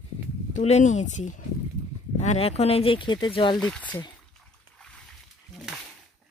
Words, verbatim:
তুলে নিয়েছি, আর এখন এই যে খেতে জল দিচ্ছে।